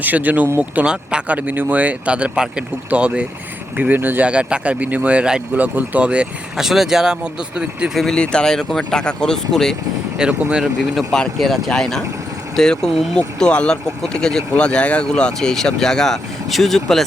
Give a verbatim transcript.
মানুষের জন্য উন্মুক্ত না, টাকার বিনিময়ে তাদের পার্কে ঢুকতে হবে, বিভিন্ন জায়গায় টাকার বিনিময়ে রাইডগুলো খুলতে হবে। আসলে যারা মধ্যস্থ ব্যক্তি ফ্যামিলি তারা এরকমের টাকা খরচ করে এরকমের বিভিন্ন পার্কে এরা যায় না। তো এরকম উন্মুক্ত আল্লাহর পক্ষ থেকে যে খোলা জায়গাগুলো আছে এইসব জায়গা সুযোগ পেলে